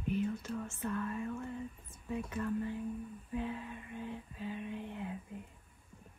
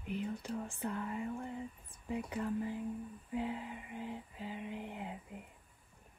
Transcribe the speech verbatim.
Feel those eyelids becoming very, very heavy.